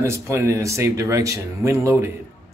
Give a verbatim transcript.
Is pointed in the safe direction when loaded.